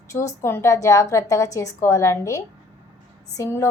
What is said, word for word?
చూసుకుంటా జాగ్రత్తగా చేసుకోవాలండి. సిమ్లో